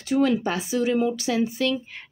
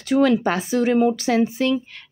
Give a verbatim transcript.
two in passive remote sensing,